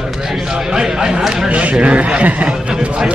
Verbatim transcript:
Sure.